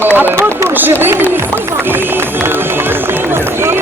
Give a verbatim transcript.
А продовжуй.